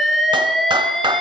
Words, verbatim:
(no speech)